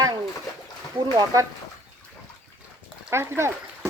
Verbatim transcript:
ตั้งปูนออกก็ไปพี่น้อง